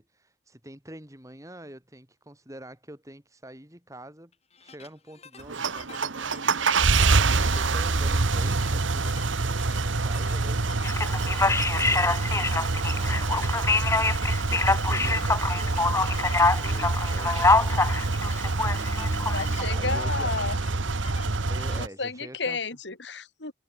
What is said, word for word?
se tem treino de manhã, eu tenho que considerar que eu tenho que sair de casa, chegar no ponto de ônibus. I vaši razsežnosti. V Slovenijo je prispela pošiljka proizvodov italijanskega proizvajalca, ki vsebuje svinjsko meso. Sangue quente.